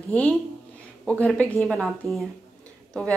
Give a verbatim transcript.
घी, वो घर पे घी बनाती हैं। तो